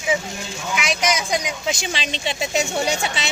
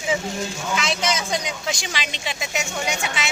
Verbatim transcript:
काय काय असं कशी मांडणी करतात, त्या झोल्याचं काय